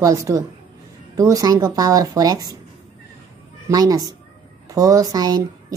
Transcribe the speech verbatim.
equals to to sign को power four x minus four sine